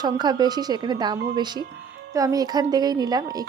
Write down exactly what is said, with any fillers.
সংখ্যা বেশি সেখানে দামও বেশি, তো আমি এখান থেকেই নিলাম।